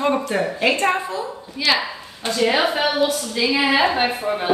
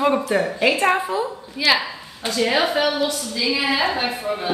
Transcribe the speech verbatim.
Ook op de eettafel. Ja, als je heel veel losse dingen hebt, bijvoorbeeld